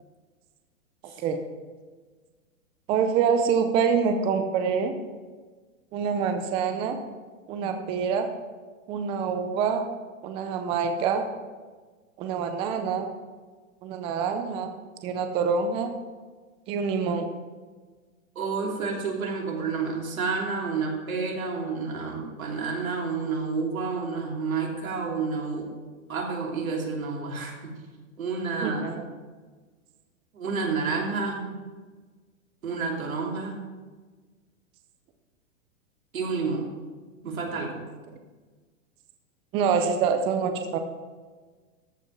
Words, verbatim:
Ok. Hoy fui al súper y me compré una manzana, una pera, una uva, una jamaica, una banana, una naranja y una toronja y un limón. Hoy fui al súper y me compré una manzana, una pera, una banana, una uva, una jamaica, una u- ah, pero iba a decir una uva, una, una naranja, una toronja y un limón. Me falta algo. No, ese está, son ocho.